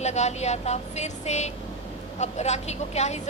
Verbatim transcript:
लगा लिया था। फिर से अब राखी को क्या ही